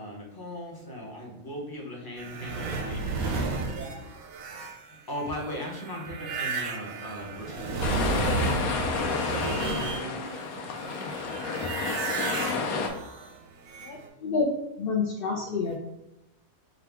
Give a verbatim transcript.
uh, Nicole, so I will be able to hand handle it. Oh, by the way, actually, I'm picking up in uh, uh, the monstrosity of